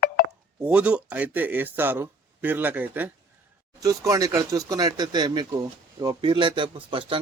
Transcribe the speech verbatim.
ఊదు అయితే వేస్తారు పీర్లకైతే. చూసుకోండి, ఇక్కడ చూసుకున్నట్టయితే మీకు పీర్లు అయితే స్పష్టంగా